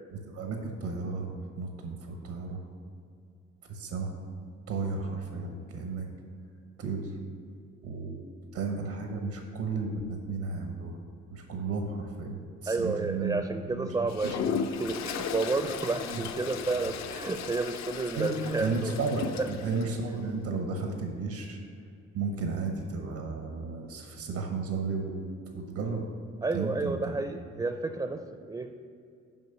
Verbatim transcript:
بتبقى راكب طيارة بتنط من فوق الطيارة في السما، طاير حرفيا كأنك طير، وبتعمل حاجة مش كل البني آدمين هيعملوها، مش كلهم حرفيا. ايوه تسير. هي عشان كده صعبة يعني. هو برضه بحس كده فعلا. هي مش كل الناس هي مش صعبة، هي مش صعبة إن أنت لو دخلت الجيش ممكن عادي تبقى في سلاح نظامي وت- وتجرب ايوه تنط ايوه ده وت- حقيقي. هي الفكرة بس في ايه؟